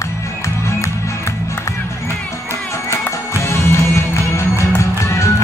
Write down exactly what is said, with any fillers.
(no speech)